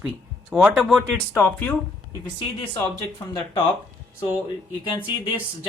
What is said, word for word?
P. So what about its top view? If you see this object from the top, so you can see this